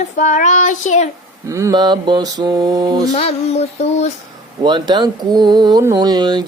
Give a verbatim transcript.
الفراش مبثوث مبثوث وتكون